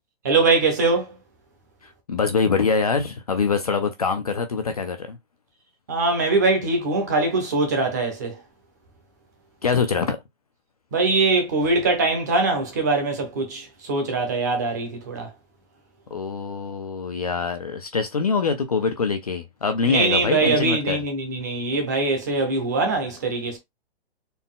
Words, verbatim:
Hello भाई, कैसे हो? बस भाई बढ़िया यार। अभी बस थोड़ा बहुत काम कर रहा। तू बता क्या कर रहा है? हाँ, मैं भी भाई ठीक हूँ। खाली कुछ सोच रहा था ऐसे। क्या सोच रहा था? भाई ये कोविड का टाइम था ना, उसके बारे में सब कुछ सोच रहा था, याद आ रही थी थोड़ा। ओ यार, स्ट्रेस तो नहीं हो गया तू कोविड को लेके? अब नहीं नहीं आएगा नहीं भाई, भाई, टेंशन अभी मत नहीं कर। नहीं नहीं नहीं नहीं, ये भाई ऐसे अभी हुआ ना इस तरीके से।